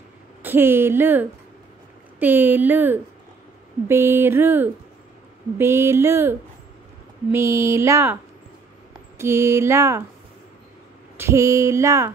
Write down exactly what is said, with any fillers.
खेल, तेल, बेर, बेल, मेला, केला, ठेला।